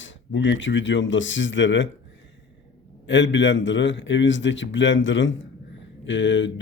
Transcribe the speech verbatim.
Bugünkü videomda sizlere el blenderı, evinizdeki blenderın e,